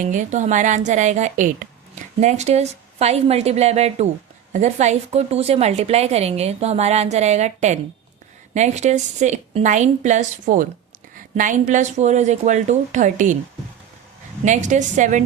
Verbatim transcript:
तो हमारा आंसर आएगा eight. Next is five multiply by two, अगर फाइव को टू से मल्टीप्लाई करेंगे तो हमारा आंसर आएगा ten. Next is nine plus four, nine plus four is equal to thirteen. Next is seven